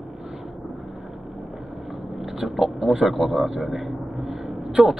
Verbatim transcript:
ちょっと面白い構造なんですよね。超